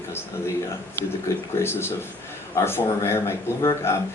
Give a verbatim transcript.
because of the uh, through the good graces of our former mayor Mike Bloomberg. Um,